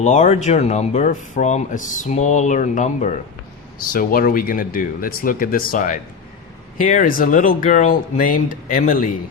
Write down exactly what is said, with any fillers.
larger number from a smaller number. So what are we gonna do? Let's look at this side. Here is a little girl named Emily.